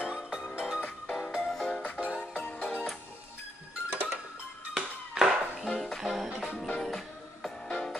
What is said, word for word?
e a difuminare.